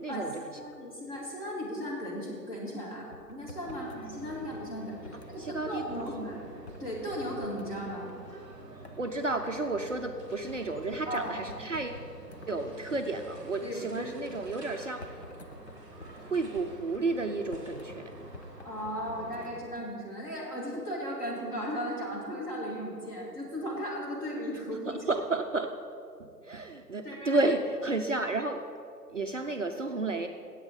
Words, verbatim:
那时候我就不喜欢。西高西高地不算梗犬梗犬啊，应该算吗？西高地应该不算梗。西高地不算。对，斗牛梗你知道吗？我知道，可是我说的不是那种，我觉得它长得还是太有特点了。我喜欢是那种有点像会捕狐狸的一种梗犬。哦，我大概知道你说的那个，我觉得斗牛梗挺搞笑的，长得特别像林永健，就自从看到那个对比图，对，很像，然后也像那个孙红雷。